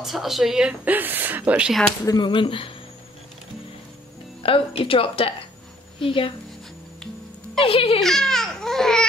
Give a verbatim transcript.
So I'll show you what she has at the moment. Oh, you've dropped it. Here you go.